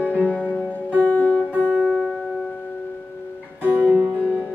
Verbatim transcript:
(no speech)